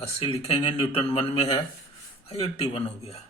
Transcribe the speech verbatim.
अस्सी लिखेंगे, Newton one में है, आई एट्टी वन हो गया।